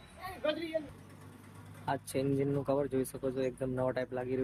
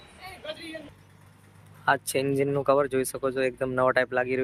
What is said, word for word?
આ છે એન્જિન નું કવર જોઈ શકો છો, એકદમ નવા ટાઈપ લાગી રહ્યું